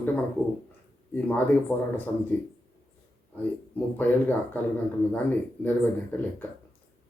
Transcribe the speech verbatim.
అంటే మనకు ఈ మాదిగ పోరాట సమితి ముప్పై ఏళ్ళుగా కలగంటున్న దాన్ని నెరవేరినట్టే లెక్క.